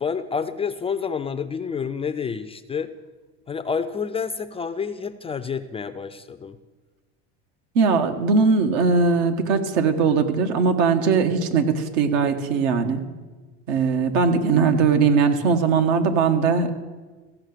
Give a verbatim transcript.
Ben artık bir de son zamanlarda bilmiyorum ne değişti. Hani alkoldense kahveyi hep tercih etmeye başladım. Ya bunun e, birkaç sebebi olabilir ama bence hiç negatif değil, gayet iyi yani. E, ben de genelde öyleyim yani, son zamanlarda ben de